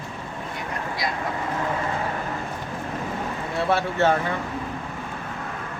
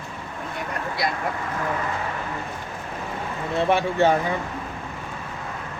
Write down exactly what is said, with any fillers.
เป็นไงบ้างทุกอย่างครับเป็นไงบ้างทุกอย่างนะครับ